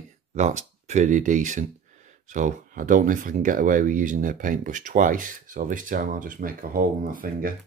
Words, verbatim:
that's pretty decent. So I don't know if I can get away with using their paintbrush twice. So this time I'll just make a hole in my finger